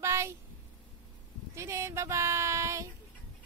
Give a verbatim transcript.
Bye. See you then. Bye bye.